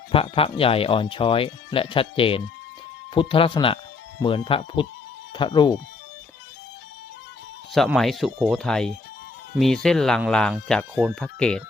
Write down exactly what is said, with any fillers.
พระพักใหญ่อ่อนช้อยและชัดเจนพุทธลักษณะเหมือนพระพุทธรูปสมัยสุโขทัยมีเส้นลางๆจากโคนพระเกศ